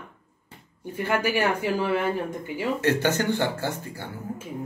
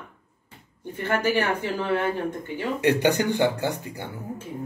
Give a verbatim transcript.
Y fíjate que nació nueve años antes que yo. Está siendo sarcástica, ¿no? Que no.